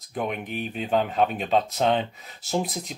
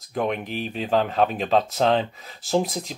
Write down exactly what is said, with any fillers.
going even if I'm having a bad time. Some city